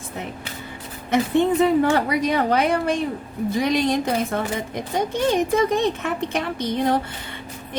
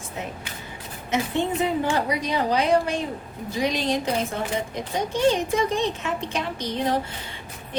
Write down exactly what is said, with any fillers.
It's like, uh, things are not working out. Why am I drilling into myself that it's okay, it's okay, happy campy, you know?